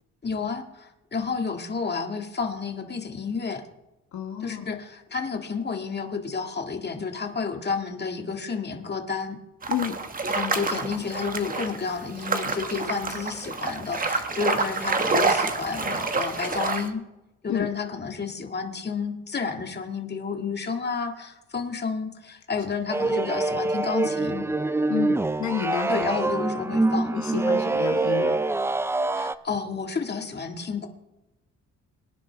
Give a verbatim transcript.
有啊，然后有时候我还会放那个背景音乐，就是哦。它那个苹果音乐会比较好的一点，就是它会有专门的一个睡眠歌单。嗯。然后你就点进去，它就会有各种各样的音乐，你就可以放你自己喜欢的。就有的人他比较喜欢，呃，白噪音，有的人嗯。他可能是喜欢听自然的声音，比如雨声啊、风声，啊，有的人他可能就比较喜欢听钢琴。嗯，那你呢？对，然后我有的时候会嗯，你放。喜欢什么样的音乐？哦，我是比较喜欢听古